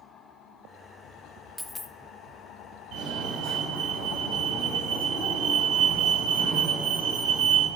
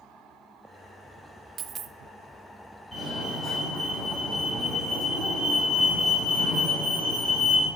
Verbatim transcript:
(no speech)